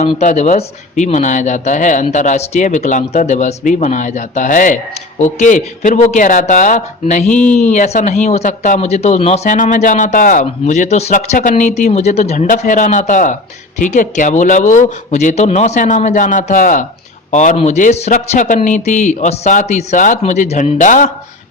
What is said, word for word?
विकलांगता दिवस भी मनाया जाता है, अंतर्राष्ट्रीय विकलांगता दिवस भी मनाया जाता है। ओके, फिर वो कह रहा था नहीं ऐसा नहीं हो सकता, मुझे तो नौसेना में जाना था, मुझे तो सुरक्षा करनी थी, मुझे तो झंडा फहराना था। ठीक है, क्या बोला वो, मुझे तो नौसेना में जाना था और मुझे सुरक्षा करनी थी और साथ ही साथ मुझे झंडा